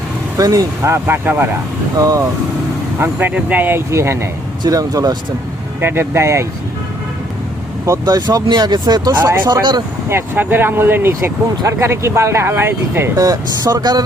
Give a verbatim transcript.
ফেনী? হ্যাঁ, পাকাপাড়া। ও, আমি পেটের দায় আইছি এখানে। চিরাং চলে আসছেন? পেটের দায় আইছি। পদ্মায় সব নিয়ে গেছে তো সরকার? এক সরকার আমলে নিছে। কোন সরকারে কি বালটা হালাই দিছে? সরকারের